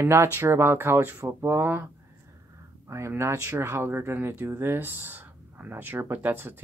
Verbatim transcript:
I'm not sure about college football. I am not sure how they're going to do this. I'm not sure, but that's a team.